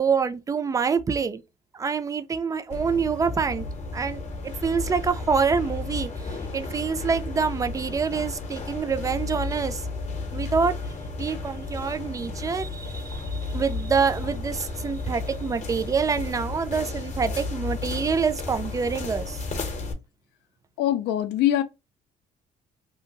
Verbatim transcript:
onto my plate. I am eating my own yoga pant, and it feels like a horror movie. It feels like the material is taking revenge on us. We thought we conquered nature with the with this synthetic material, and now the synthetic material is conquering us. Oh God, we are